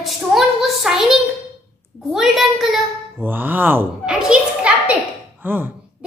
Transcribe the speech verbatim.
stone was shining golden color. Wow. And he scrapped it. Huh.